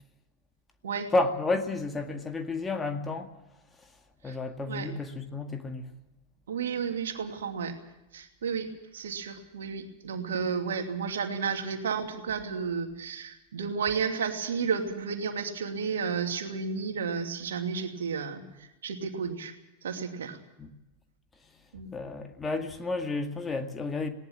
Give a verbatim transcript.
Ouais. Enfin, ouais, si, ça, ça fait, ça fait plaisir, mais en même temps, euh, j'aurais pas voulu Ouais. parce que justement, t'es connu. Oui, oui, oui, je comprends, ouais. Oui, oui, c'est sûr. Oui, oui. Donc, euh, ouais, moi, j'aménagerai pas, en tout cas, de, de moyens faciles pour venir m'espionner euh, sur une île euh, si jamais j'étais euh, j'étais connue. Ça, c'est clair. Mm. Euh, bah, justement, je, vais- je pense que je vais regarder